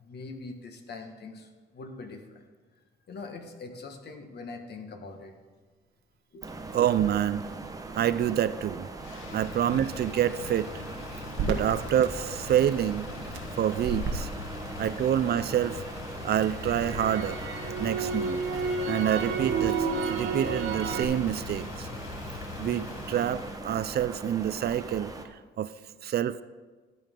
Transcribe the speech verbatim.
maybe this time things would be different. You know, it's exhausting when I think about it. Oh man, I do that too. I promise to get fit, but after failing for weeks, I told myself I'll try harder next month, and I repeat the, repeated the same mistakes. We trap ourselves in the cycle of self